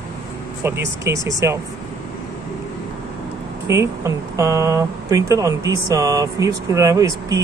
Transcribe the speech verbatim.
for this case itself. Okay, on, uh, printed on this uh, Phillips screwdriver is P